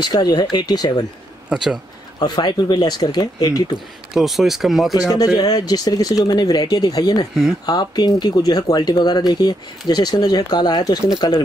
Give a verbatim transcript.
इसका जो है सत्तासी। अच्छा। और फाइव रुपए लेस करके बयासी। तो दोस्तों इसका मात्र इसके अंदर जो है जिस तरीके से जो मैंने वैरायटी दिखाई है ना, आपकी इनकी जो है क्वालिटी वगैरह देखिए। जैसे इसके अंदर जो है काला है तो इसके अंदर कलर